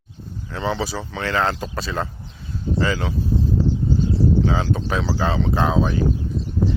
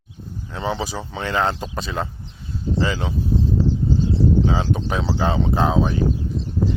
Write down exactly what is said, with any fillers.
Ayan mga boss, oh, mga inaantok pa sila. Ayan, oh. Inaantok tayo mag magkaaway.